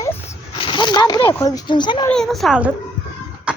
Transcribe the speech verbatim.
Ben buraya koymuştum. Sen oraya nasıl aldın?